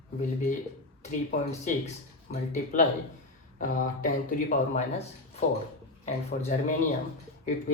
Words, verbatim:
will be three point six multiply uh, ten to the power minus four, and for germanium it will